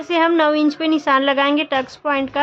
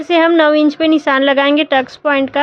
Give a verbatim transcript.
इसे हम नौ इंच पे निशान लगाएंगे टक्स पॉइंट का।